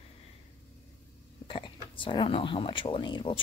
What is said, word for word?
Okay, so I don't know how much we'll need. We'll